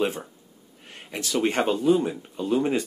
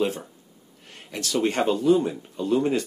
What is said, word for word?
liver. And so we have a lumen. A lumen is